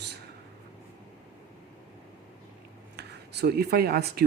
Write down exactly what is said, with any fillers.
So if I ask you